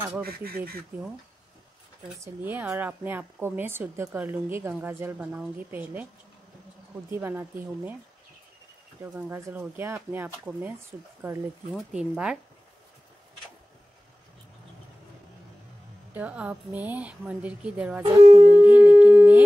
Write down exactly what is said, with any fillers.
अगरबत्ती दे देती हूँ। तो चलिए, और अपने आप को मैं शुद्ध कर लूँगी। गंगा जल बनाऊँगी, पहले खुद ही बनाती हूँ मैं। तो गंगा जल हो गया, अपने आप को मैं शुद्ध कर लेती हूँ तीन बार। तो अब मैं मंदिर की दरवाज़ा खोलूँगी, लेकिन मैं